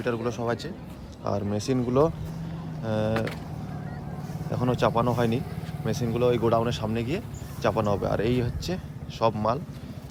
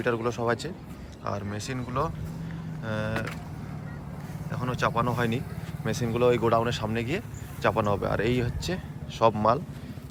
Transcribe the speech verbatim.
মিটারগুলো সব আছে। আর মেশিনগুলো এখনও চাপানো হয়নি, মেশিনগুলো ওই গোডাউনের সামনে গিয়ে চাপানো হবে। আর এই হচ্ছে সব মাল